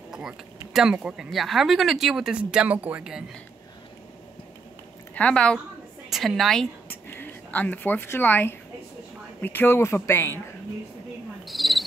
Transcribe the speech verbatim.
Gorgon. Demogorgon. Yeah, how are we gonna deal with this Demogorgon? How about tonight, on the fourth of July, we kill it with a bang?